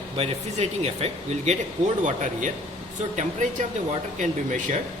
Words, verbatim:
by refrigerating effect, we will get a cold water here. So temperature of the water can be measured